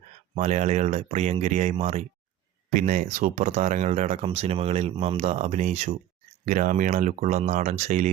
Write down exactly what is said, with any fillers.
മലയാളികളുടെ പ്രിയങ്കരിയായി മാറി. പിന്നെ സൂപ്പർ താരങ്ങളുടെ അടക്കം സിനിമകളിൽ മംത അഭിനയിച്ചു. ഗ്രാമീണ ലുക്കുള്ള നാടൻ ശൈലിയിൽ